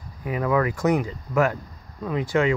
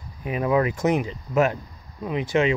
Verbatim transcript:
and I've already cleaned it. But let me tell you